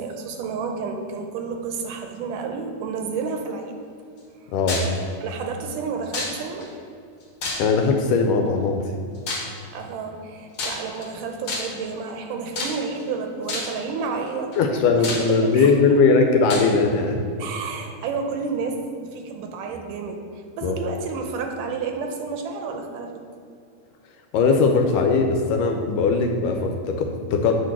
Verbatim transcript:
خصوصا ان هو كان كان كله قصه حزينه قوي ومنزلينها في العيد. اه انا حضرت السينما، دخلت السينما. انا دخلت السينما مع مامتي. اه لا لما دخلته بجد يا جماعه احنا داخلين العيد ولا ولا طالعين نعيط. عشان ليه الفيلم يركب علينا؟ ايوه كل الناس فيه كانت بتعيط جامد، بس دلوقتي لما اتفرجت عليه لقيت نفس المشاعر ولا اختلفت؟ وانا لسه ما اتفرجتش عليه، بس انا بقول لك بقى افتكرت